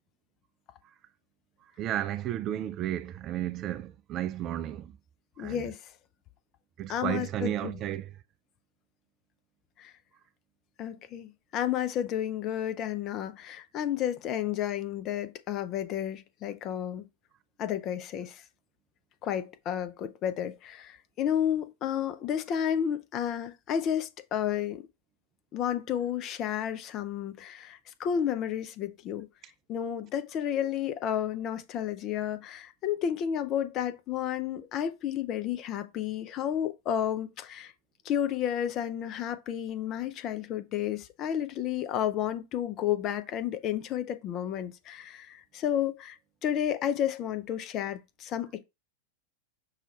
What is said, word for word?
Yeah, I'm actually doing great. I mean, it's a nice morning and Yes, it's I'm quite also sunny doing. outside. Okay, I'm also doing good, and uh, I'm just enjoying that uh, weather, like uh, other guys says, quite uh, good weather. You know, uh, this time uh, I just uh, want to share some school memories with you. You know, that's a really uh, nostalgia. And thinking about that one, I feel very happy. How um, curious and happy in my childhood days. I literally uh, want to go back and enjoy that moments. So today I just want to share some